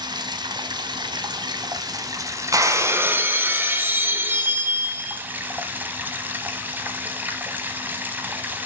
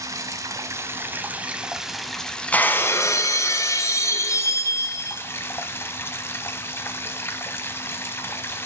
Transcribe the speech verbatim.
(no speech)